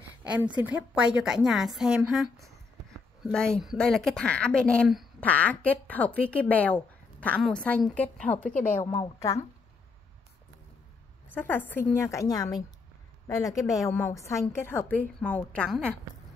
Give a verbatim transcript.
Em xin phép quay cho cả nhà xem ha. Đây, đây là cái thả bên em. Thả kết hợp với cái bèo. Thả màu xanh kết hợp với cái bèo màu trắng. Rất là xinh nha cả nhà mình. Đây là cái bèo màu xanh kết hợp với màu trắng nè.